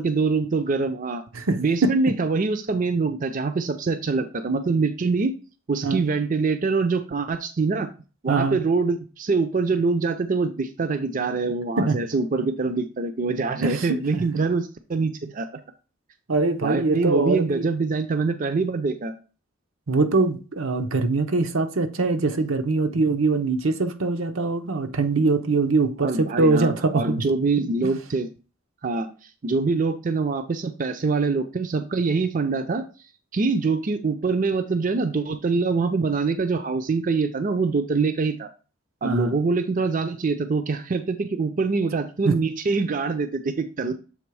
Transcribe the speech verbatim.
के दो रूम तो गर्म, हाँ। बेसमेंट नहीं था, वही उसका मेन रूम था जहाँ पे सबसे अच्छा लगता था, मतलब लिटरली उसकी हाँ वेंटिलेटर और जो कांच थी ना, वहां पे हाँ रोड से ऊपर जो लोग जाते थे वो दिखता था कि जा रहे हैं, वो वहां से ऐसे ऊपर की तरफ दिखता था कि वो जा रहे हैं, लेकिन घर उसका नीचे था। अरे भाई ये भाई तो वो भी और एक भी। गजब डिजाइन था, मैंने पहली बार देखा। वो तो अ, गर्मियों के हिसाब से अच्छा है, जैसे गर्मी होती होगी वो नीचे शिफ्ट हो जाता होगा और ठंडी होती होगी ऊपर और शिफ्ट भाई हो हाँ, जाता और होगा। जो भी लोग थे, हाँ, जो भी लोग थे ना वहां पे, सब पैसे वाले लोग थे, सबका यही फंडा था कि जो कि ऊपर में मतलब जो है ना दो तल्ला वहां पे बनाने का जो हाउसिंग का ये था ना, वो दो तल्ले का ही था। अब हाँ लोगों को लेकिन थोड़ा ज्यादा चाहिए था, तो वो क्या करते थे कि ऊपर नहीं उठाते थे, वो नीचे ही गाड़ देते थे एक तल।